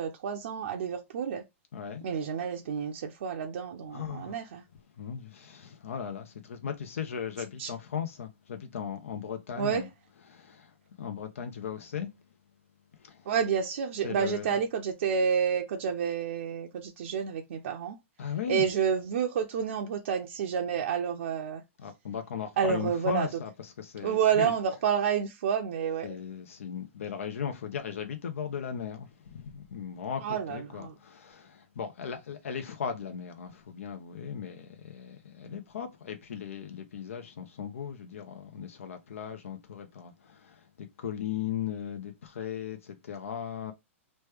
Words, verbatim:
heu, trois ans à Liverpool, Ouais. mais il est jamais allé se baigner une seule fois là-dedans dans dans la Oh, mer. mon Dieu. Oh là là, c'est triste. Moi, tu sais, je- j'habite en France, j'habite en, en Bretagne. Ouais, En Bretagne, tu vois où c'est? ouais, bien sûr. J'ai C'est bah, j'étais le... allée quand j'étais quand j'avais quand j'étais jeune avec mes parents Ah et oui! je veux retourner en Bretagne si jamais. Alors, heu, Ah, faudra qu'on en reparle alors, une heu, fois, voilà, donc ça, parce que c'est voilà, c'est on en reparlera une fois, mais ouais. c'est- c'est une belle région, faut dire, et j'habite au bord de la mer. Bon, à Oh là côté, quoi. là. Bon, elle, elle est froide, la mer, hein, faut bien avouer, mais elle est propre. Et puis les, les paysages sont, sont beaux, je veux dire, on est sur la plage, entouré par des collines, euh, des prés, et cetera.